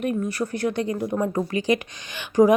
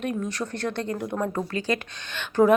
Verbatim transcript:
এই মিশো ফিশোতে কিন্তু তোমার ডুপ্লিকেট প্রোডাক্ট